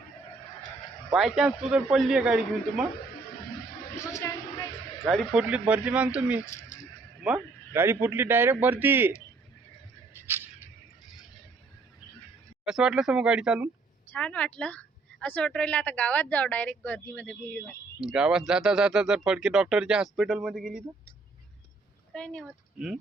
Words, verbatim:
By chance तू तर पडली आहे गाडी घेऊन, तू मग गाडी फुटली भरती मग तुम्ही, मग गाडी फुटली डायरेक्ट भरती. कसं वाटलं समोर गाडी चालून? छान वाटलं. असं वाटलं आता गावात जाऊ डायरेक्ट गर्दीमध्ये भीड मध्ये. गावात जाता जाता जर फडके डॉक्टरच्या हॉस्पिटल मध्ये गेली तर काही नाही होत.